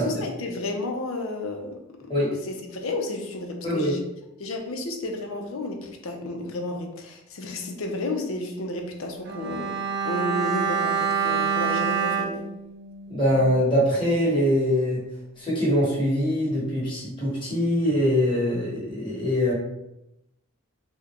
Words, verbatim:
Est-ce que ça a été vraiment, heu, Oui. c'est c'est vrai ou c'est juste une ré parce Oui, que j'ai oui. j'ai jamais su si c'était vraiment vrai ou une réputa une vraiment vrai. C'est vrai c'était vrai ou c'est juste une réputation qu'on qu'on nourrit mais en fait qu'on qu'on n'avait jamais confirmée? Ben, d'après les ceux qui l'ont suivi depuis psi tout petit et et